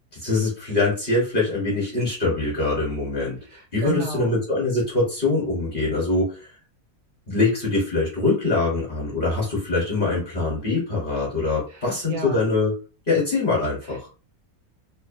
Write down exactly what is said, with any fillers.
Jetzt ist es finanziell vielleicht ein wenig instabil grade im Moment. Wie würdest du denn Genau. mit so einer Situation umgehen? Also, legst du dir vielleicht Rücklagen an oder hast du vielleicht immer einen Plan B parat oder was sind so Ja. deine ja, erzähl mal einfach.